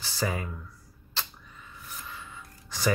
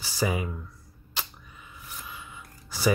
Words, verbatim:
same.